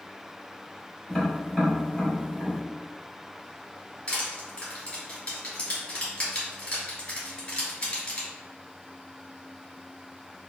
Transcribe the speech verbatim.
(no speech)